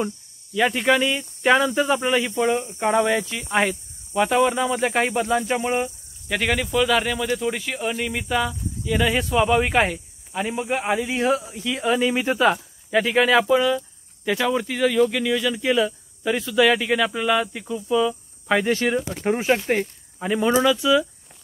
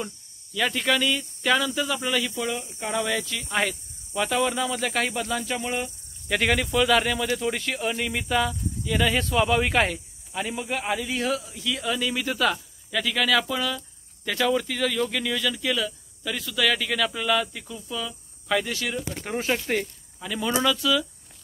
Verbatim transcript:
या ठिकाणी त्यानंतरच आपल्याला ही फळं काढावयाची आहेत। वातावरणामधल्या काही बदलांच्यामुळे या ठिकाणी फळधारणेमध्ये थोडीशी अनियमितता येणं हे स्वाभाविक आहे आणि मग आलेली ही अनियमितता या ठिकाणी आपण त्याच्यावरती जर योग्य नियोजन केलं तरी सुद्धा या ठिकाणी आपल्याला ती खूप फायदेशीर ठरू शकते। आणि म्हणूनच